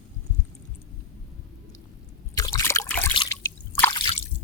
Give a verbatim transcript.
(no speech)